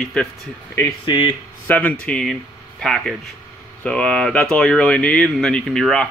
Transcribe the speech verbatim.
A C seventeen package. So uh, that's all you really need, and then you can be rocking